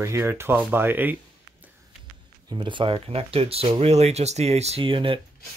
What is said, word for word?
We're here twelve by eight, humidifier connected, so really just the A C unit